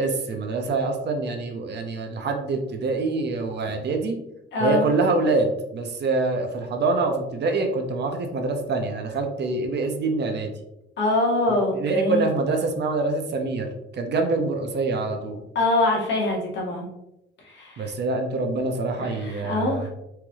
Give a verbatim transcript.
بس مدرسة أصلا يعني يعني لحد ابتدائي وإعدادي، وهي اه. كلها أولاد بس. آه، في الحضانة أو في ابتدائي كنت مع أختي في مدرسة تانية. أنا دخلت اي بي اس دي من إعدادي. في اه، ابتدائي كنا في اوكي. مدرسة اسمها مدرسة سمير، كانت جنب المرقصية على طول. اه، عارفاها دي طبعا. بس لا، انتوا ربنا صراحة ي... اه.